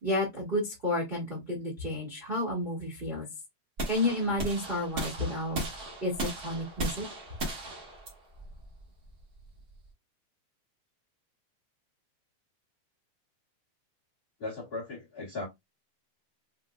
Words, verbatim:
Yet, a good score can completely change how a movie feels. Can you imagine Star Wars without its iconic music? That's a perfect example.